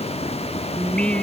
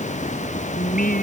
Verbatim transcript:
Me.